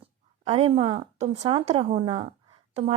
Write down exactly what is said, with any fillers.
अरे माँ तुम शांत रहो ना, तुम्हारे